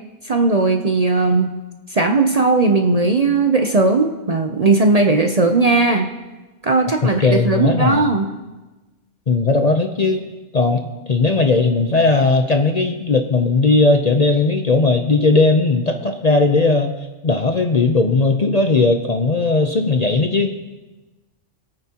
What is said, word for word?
Xong rồi thì ờ, sáng hôm sau thì mình mới ờ, dậy sớm, mà đi săn mây phải dậy sớm nha, có chắc là Ok, dậy được sớm nhớ không nè, đó. mình phải đọc báo thức chứ. Còn thì nếu mà vậy thì mình phải ờ, canh mấy cái lịch mà mình đi ờ, chợ đêm, mấy cái chỗ mà đi chơi đêm mình tách tách ra đi để ờ, đỡ phải bị đụng ờ, trước đó thì ờ, còn có sức mà dậy nữa chứ.